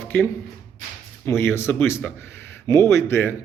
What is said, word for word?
Мої особисто. Мова йде